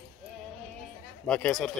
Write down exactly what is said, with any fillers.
बाकी सर